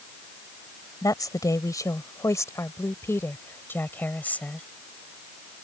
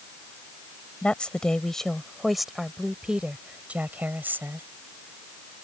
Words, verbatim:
"That's the day we shall hoist our Blue Peter," Jack Harris said.